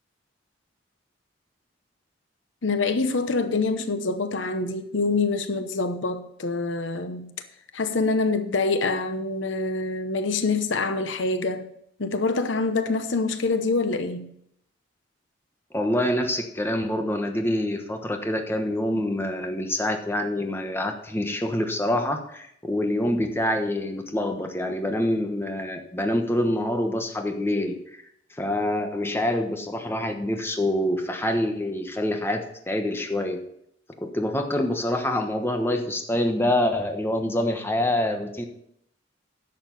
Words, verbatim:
انا بقالي فتره الدنيا مش متظبطه عندي، يومي مش متظبط. آه، حاسه ان انا متضايقه، م- ماليش نفس اعمل حاجه. انت برضك عندك نفس المشكله دي ولا ايه؟ والله نفس الكلام برضه. انا دي لي فتره كده كام يوم آه، من ساعه يعني ما قعدت من الشغل بصراحه. واليوم بتاعي متلخبط، يعني بنام آه، بنام طول النهار وبصحى بالليل. فمش عارف بصراحه، الواحد نفسه في حل يخلي حياته تتعدل شويه. فكنت بفكر بصراحه عن موضوع اللايف ستايل ده، اللي هو نظام الحياه، روتين